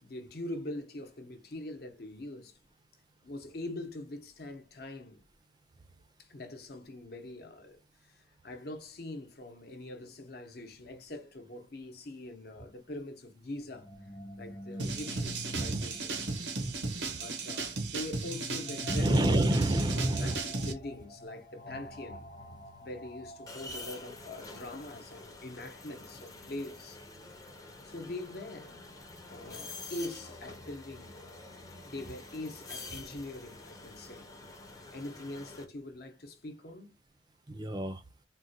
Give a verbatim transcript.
the durability of the material that they used was able to withstand time. That is something very uh, I've not seen from any other civilization except what we see in uh, the pyramids of Giza, like the Egyptian civilization. But uh, they also were like buildings like the Pantheon, where they used to hold a lot of uh, dramas and enactments of plays. So they were uh, ace at building, they were ace at engineering, I can say. Anything else that you would like to speak on? Yeah.